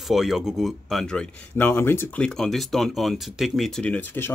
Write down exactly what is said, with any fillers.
for your Google Android. Now I'm going to click on this turn on to take me to the notification